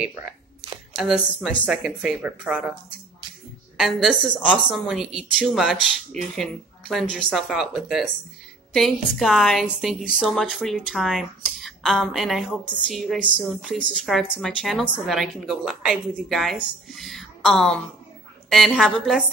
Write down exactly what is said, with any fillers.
favorite. And this is my second favorite product. And this is awesome when you eat too much. You can cleanse yourself out with this. Thanks, guys. Thank you so much for your time. Um, and I hope to see you guys soon. Please subscribe to my channel so that I can go live with you guys. Um, and have a blessed day.